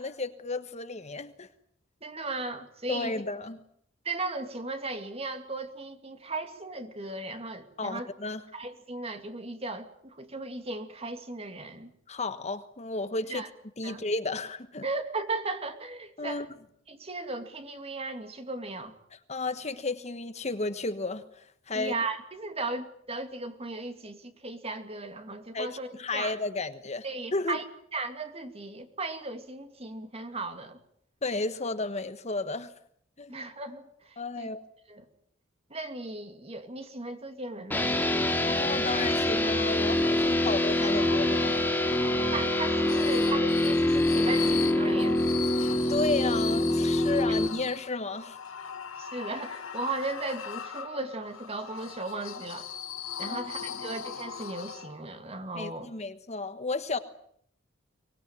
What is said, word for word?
那些歌词里面。真的吗？所以对的。在那种情况下，一定要多听一听开心的歌，然后然好后的呢。开心了就会遇见就会遇见开心的人。好，我会去听 D J 的。像嗯。你去那种 K T V 啊，你去过没有？啊，去 K T V 去过去过，还对呀，就是找找几个朋友一起去 K 一下歌，然后就还挺放松一嗨的下，感觉。对，嗨一下，让自己换一种心情，很好的。没错的，没错的。就是，哎呦。那你有你喜欢周杰伦吗？啊，当然喜欢了，我还听好多他的歌呢。他他是不是他的音乐是不是陪伴你很多年？对呀，是啊，你也是吗？是的，我好像在读初中的时候还是高中的时候忘记了，然后他的歌就开始流行了，然没错后没错，我小